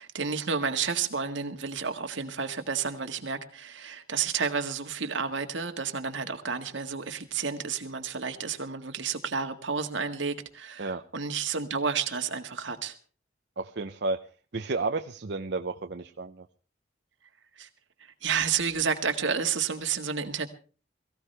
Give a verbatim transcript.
Den nicht nur meine Chefs wollen, den will ich auch auf jeden Fall verbessern, weil ich merke, dass ich teilweise so viel arbeite, dass man dann halt auch gar nicht mehr so effizient ist, wie man's vielleicht ist, wenn man wirklich so klare Pausen einlegt Ja. und nicht so 'n Dauerstress einfach hat. Auf jeden Fall. Wie viel arbeitest du denn in der Woche, wenn ich fragen darf? Ja, also, wie gesagt, aktuell ist es so 'n bisschen so 'ne Inter